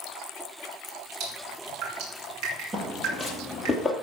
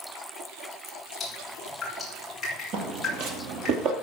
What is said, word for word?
(no speech)